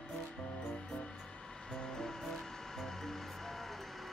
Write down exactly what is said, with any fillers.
(no speech)